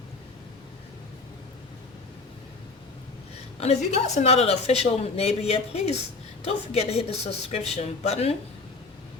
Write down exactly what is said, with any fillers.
And if you guys are not an official neighbor yet, please don't forget to hit the subscription button.